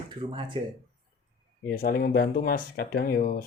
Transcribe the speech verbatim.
di rumah aja. Ya saling membantu Mas, kadang yo